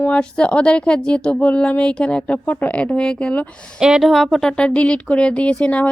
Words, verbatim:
আসছে ওদের ক্ষেত্রে যেহেতু বললাম এইখানে একটা ফটো অ্যাড হয়ে গেল, অ্যাড হওয়া ফটোটা ডিলিট করে দিয়েছি, না